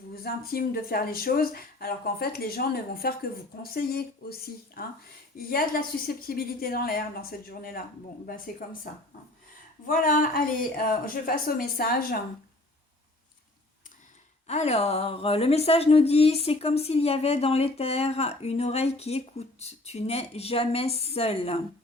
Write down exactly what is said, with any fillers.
vous intime de faire les choses, alors qu'en fait, les gens ne vont faire que vous conseiller aussi. Hein. Il y a de la susceptibilité dans l'air dans cette journée-là. Bon, bah c'est comme ça. Hein. Voilà, allez, euh, je passe au message. Alors, le message nous dit, c'est comme s'il y avait dans l'éther une oreille qui écoute. Tu n'es jamais seul.